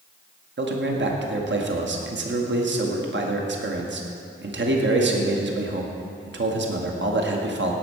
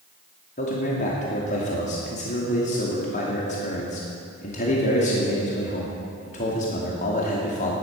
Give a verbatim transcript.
Hilton ran back to their playfellows, considerably sobered by their experience, and Teddy very soon made his way home, and told his mother all that had befallen.